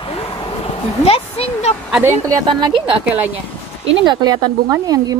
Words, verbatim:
Mm-hmm. Ada yang kelihatan lagi nggak kelainya? Ini nggak kelihatan bunganya yang gimana?